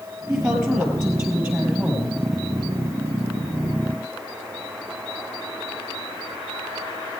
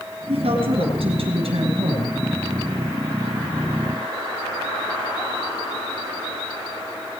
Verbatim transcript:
He felt reluctant to return home.